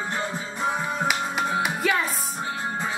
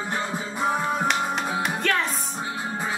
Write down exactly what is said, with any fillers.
Yes!